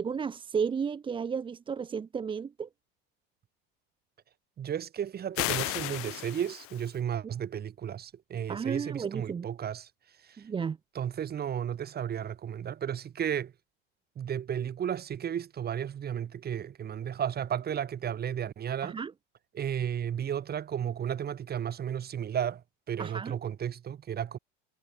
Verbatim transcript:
¿Alguna serie que hayas visto recientemente? Yo es que fíjate que no soy muy de series, yo soy más de películas. Eh, series he Ah, visto muy buenísimo. pocas, Ya. entonces no, no te sabría recomendar, pero sí que de películas sí que he visto varias últimamente que, que me han dejado. O sea, aparte de la que te hablé de Aniara, Ajá, eh, vi otra como con una temática más o menos similar, pero en ajá. otro contexto, que era